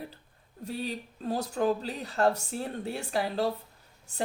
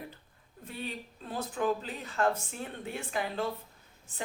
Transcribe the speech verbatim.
We most probably have seen these kind of